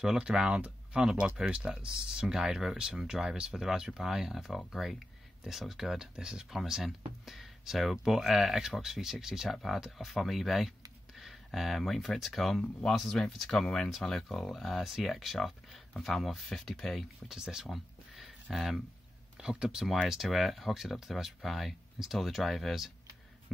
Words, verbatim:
So I looked around, found a blog post that some guy had wrote some drivers for the Raspberry Pi, and I thought, great, this looks good, this is promising. So bought a Xbox three sixty trackpad from eBay. Um, waiting for it to come. Whilst I was waiting for it to come, I went into my local uh, C X shop and found one for fifty p, which is this one. Um, hooked up some wires to it, hooked it up to the Raspberry Pi, installed the drivers,